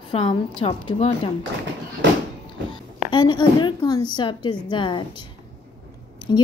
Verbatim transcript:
from top to bottom. Another concept is that